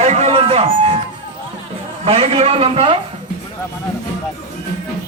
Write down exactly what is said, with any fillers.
bike వాళ్ళంతా bike వాళ్ళంతా